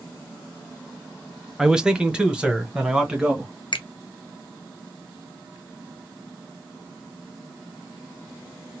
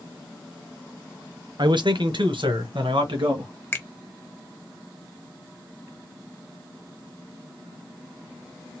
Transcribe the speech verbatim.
I was thinking too, sir, that I ought to go.